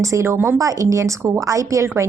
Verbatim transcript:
లో ముంబై ఇండియన్స్ కు ఐపీఎల్